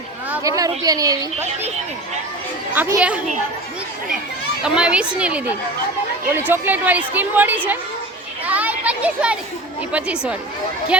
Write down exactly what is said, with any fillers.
કેટલા રૂપિયાની એવી આખી તમારે વીસની લીધી ઓલી ચોકલેટ વાળી સ્કીમ વાળી છે એ પચીસ વાળી ક્યાં